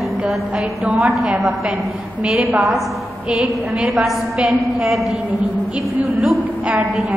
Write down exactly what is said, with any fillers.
Because I don't have a pen. मेरे पास एक मेरे पास पेन है भी नहीं. If you look at the hand